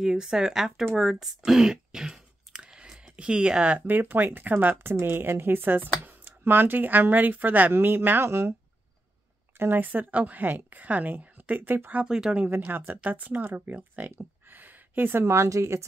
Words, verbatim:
you. So afterwards, he uh, made a point to come up to me and he says, Monty, I'm ready for that meat mountain. And I said, oh, Hank, honey, they, they probably don't even have that. That's not a real thing. He said, Monty, it's